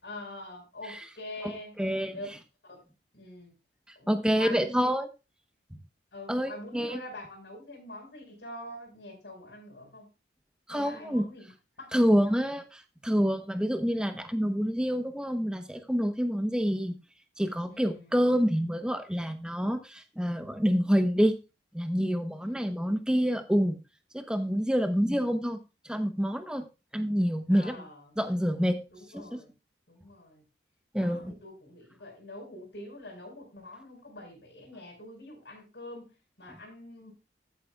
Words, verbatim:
Ờ, ok. Ok. Được. Ừ. Ok vậy Ăn thôi. ờ, Ơi ngoài bún nghe. riêu ra bà còn nấu thêm món gì cho nhà chồng ăn nữa không? Nhà Không, ai món gì mắc mì thường không? á, thường mà ví dụ như là đã nấu bún riêu đúng không là sẽ không nấu thêm món gì, chỉ có kiểu Ừ. cơm thì mới gọi là nó ờ, gọi đình huỳnh đi, là nhiều món này món kia ù, chứ còn bún riêu là bún riêu không thôi, cho ăn một món thôi, ăn nhiều mệt lắm, Ờ, dọn rửa mệt. đúng rồi, đúng rồi. Ừ. Tôi tôi cũng nghĩ vậy, nấu hủ tiếu là nấu một món không có bày vẽ. Nhà tôi ví dụ ăn cơm mà ăn